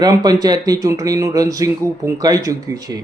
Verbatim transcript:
ગ્રામ પંચાયતની ચૂંટણીનું રણશીંગું ફૂંકાઈ ચૂક્યું છે.